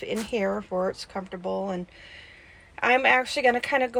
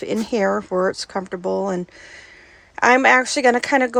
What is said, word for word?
in here where it's comfortable. And I'm actually going to kind of